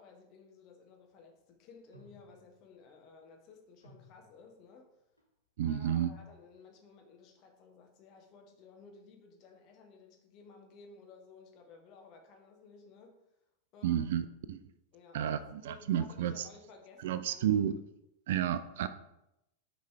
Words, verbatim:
weil sieht irgendwie so das innere verletzte Kind in mir, was ja für einen äh, Narzissten schon krass ist, ne? Mhm. Er hat dann in manchen Momenten des Streits dann gesagt, so, ja, ich wollte dir doch nur die Liebe, die deine Eltern dir nicht gegeben haben, geben oder so. Und ich glaube, er will auch, aber er kann das nicht, ne? Ähm, Mhm. ja, Äh, das sind Warte mal Sachen, die ich dann auch kurz. nicht vergessen Glaubst kann. du, ja,